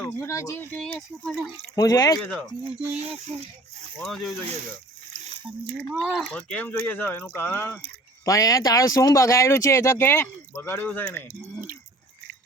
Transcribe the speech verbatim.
જીવ જોઈએ છે મને હું જોઈએ જીવ જોઈએ છે કોનો જીવ જોઈએ છે અંજુનો પણ કેમ જોઈએ છે એનું કારણ પણ એ તારું શું બગાડ્યું છે એ તો કે બગાડ્યું છે નહીં